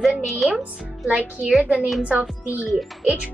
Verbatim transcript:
the names, like here, the names of the H